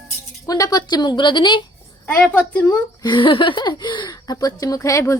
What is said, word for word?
কোনটা পশ্চিম মুখগুলো দিনি? পশ্চিম মুখ আর পশ্চিম মুখ হয়ে ভুল